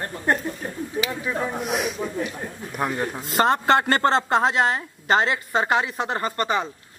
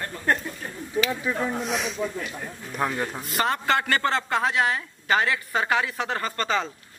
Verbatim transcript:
सांप काटने पर अब कहाँ जाएं? डायरेक्ट सरकारी सदर अस्पताल।